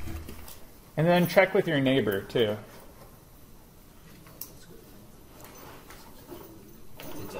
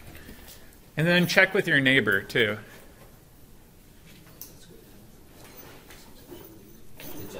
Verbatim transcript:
And then check with your neighbor too.